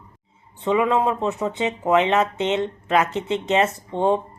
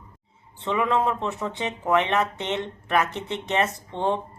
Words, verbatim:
ষোলো নম্বর প্রশ্ন হচ্ছে কয়লা, তেল, প্রাকৃতিক গ্যাস ও